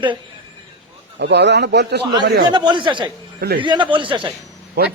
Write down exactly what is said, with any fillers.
അപ്പൊ അതാണ് പോലീസ് സ്റ്റേഷന്റെ മര്യാദ. Police station police station